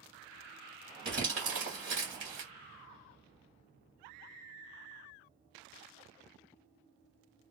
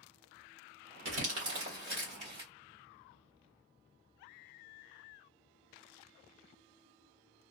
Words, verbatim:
(no speech)